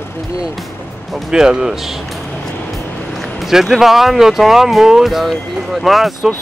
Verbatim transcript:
خب بیا داداش. جدی فقط هم دوتومن بود؟ من از صبح